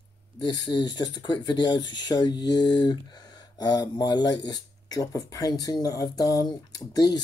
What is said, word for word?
This is just a quick video to show you uh, my latest drop of painting that I've done. These